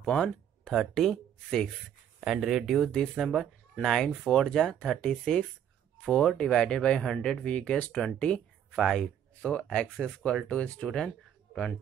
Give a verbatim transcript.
upon thirty-six and reduce this number. Nine four ja thirty-six. four divided by one hundred we get twenty-five. So x is equal to student twenty.